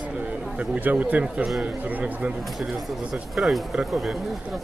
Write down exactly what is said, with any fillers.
tego udziału tym, którzy z różnych względów musieli zostać w kraju, w Krakowie.